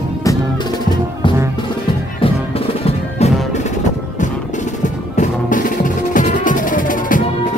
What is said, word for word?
(no speech)